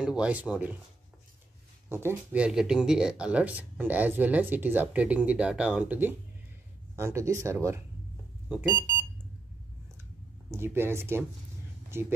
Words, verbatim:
and voice module. Okay, we are getting the alerts, and as well as it is updating the data onto the onto the server. Okay, G P R S came. G P R S